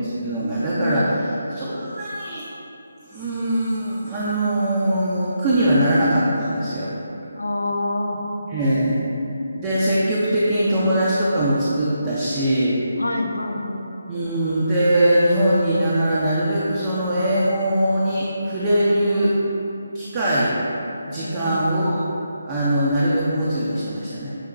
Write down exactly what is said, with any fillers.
するのが、だからそんなにうーんあの苦にはならなかったんですよ。あー、ええで積極的に友達とかも作ったし、はいはいうんで日本にいながらなるべくその英語に触れる機会時間をあのなるべく持つようにしてましたね。